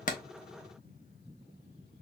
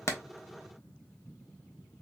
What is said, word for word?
(no speech)